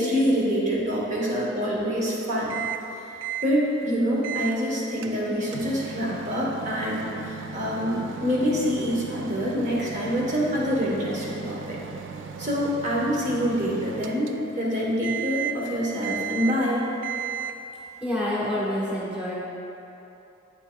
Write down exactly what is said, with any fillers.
related topics are always fun. But you know, I just think that we should just wrap up and um, maybe see each other next time with some other interesting topic. So I will see you later then. Till then, take care of yourself and bye. Yeah, I always enjoy